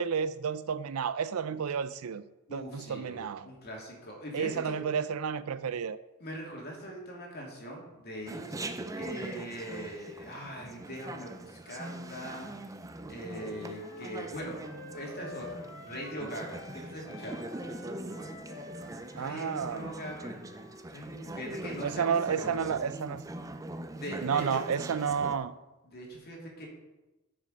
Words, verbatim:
es Don't Stop Me Now. Esa también podría haber sido. Don't Uf, Stop sí, Me un, un Now. clásico. Y Esa fíjate también que podría ser una de mis preferidas. me recordaste ahorita una canción de ellos. Es de. Ay, déjame buscarla. Eh, que, bueno, esta es otra. Radio Gaga. ¿Tienes escuchado? Ah. Fíjate que Esa no, esa no, la- esa no. de, No, de no, hecho, esa no. de hecho, fíjate que